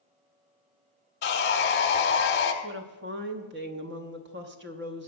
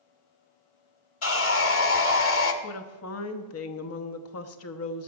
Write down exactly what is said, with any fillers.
What a fine thing among the cluster roses.